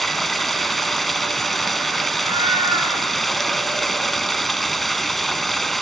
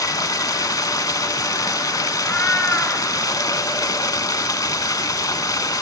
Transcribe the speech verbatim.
(no speech)